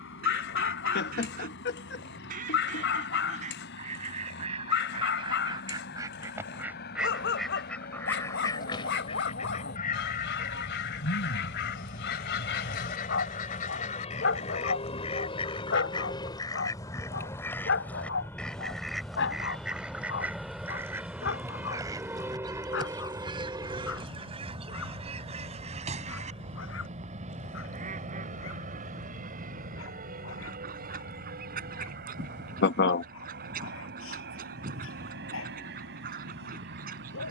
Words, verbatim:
Uh-huh.